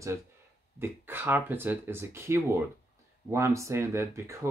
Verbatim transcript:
The carpeted is a keyword. Why I'm saying that? Because